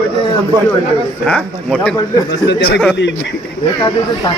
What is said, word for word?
हा मोठे